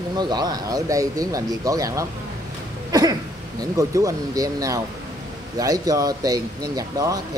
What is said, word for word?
Muốn nói rõ là ở đây Tiến làm việc rõ ràng lắm. Những cô chú anh chị em nào gửi cho tiền nhân vật đó